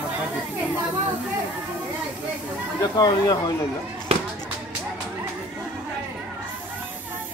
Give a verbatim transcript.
এটা কাউরিয়া হয় না